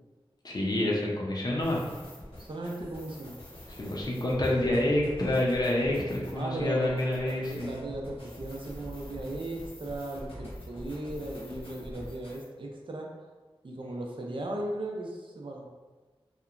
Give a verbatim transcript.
Sí, eso en comisión nomás. Solamente en comisión. Sí, pues sin contar el día extra, el hora extra, ¿cómo ah, se llama también a veces? También la proporción así como los días extra, los que pudiera, yo creo que los días extra, y como los feriados, yo creo que se pagan.